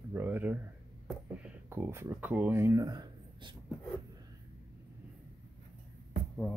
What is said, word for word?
rider, cool for a coin.